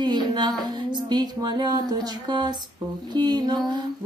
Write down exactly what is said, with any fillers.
Спіть, маляточка, спокійно.